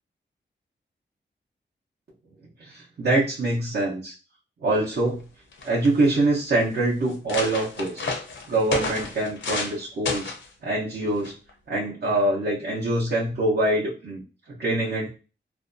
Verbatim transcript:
That makes sense. Also, education is central to all of this. Government can fund schools, N G Os, and uh, like N G Os can provide mm, training and